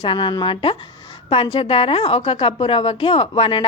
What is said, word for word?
అనమాట. పంచదార ఒక కప్పు రవ్వకి వన్ అండ్